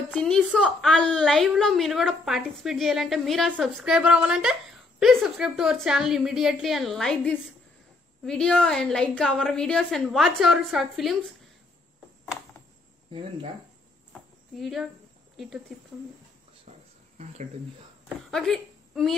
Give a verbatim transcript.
వచ్చింది. సో ఆ లైవ్ లో మీరు కూడా పార్టిసిపేట్ చేయాలంటే, మీరు ఆ సబ్స్క్రైబర్ అవ్వాలంటే please subscribe to our channel immediately and like this video and like our videos and watch hour short films. Video ఇటు తిప్పండి. ఓకే.